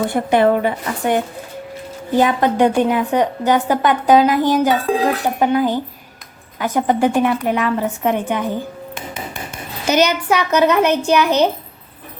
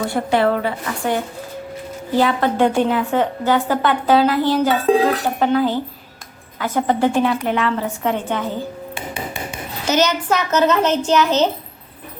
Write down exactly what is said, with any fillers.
शकता एवढं असं या पद्धतीने, असं जास्त पातळ नाही आणि जास्त घट्ट पण नाही, अशा पद्धतीने आपल्याला आमरस करायचा आहे. तर यात साखर घालायची आहे